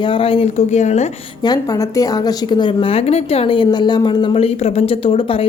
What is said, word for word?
തയ്യാറായി നിൽക്കുകയാണ്. ഞാൻ പണത്തെ ആകർഷിക്കുന്ന ഒരു മാഗ്നറ്റാണ് എന്നെല്ലാമാണ് നമ്മൾ ഈ പ്രപഞ്ചത്തോട് പറയുന്നത്.